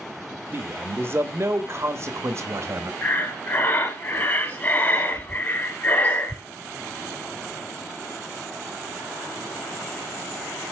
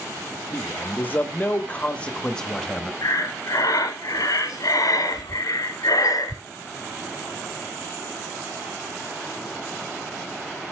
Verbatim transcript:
The end is of no consequence whatever.